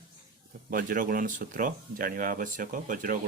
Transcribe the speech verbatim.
वज्र गुणन सूत्र जानिबा आवश्यक। वज्र